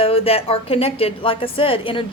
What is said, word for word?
that are connected, like I said, in a